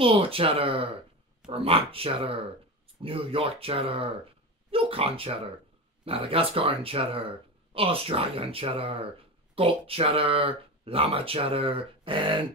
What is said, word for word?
Full cheddar, Vermont cheddar, New York cheddar, Yukon cheddar, Madagascar cheddar, Australian cheddar, goat cheddar, llama cheddar, and